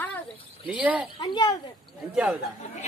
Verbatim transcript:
நீ அஞ்சாவது அஞ்சாவதா